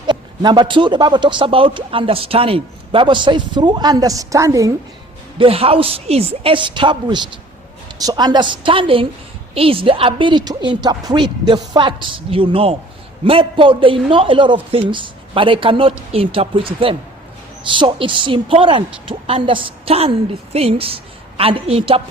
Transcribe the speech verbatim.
Number two, the Bible talks about understanding. The Bible says through understanding, the house is established. So understanding is the ability to interpret the facts you know. People, they know a lot of things, but they cannot interpret them. So it's important to understand things and interpret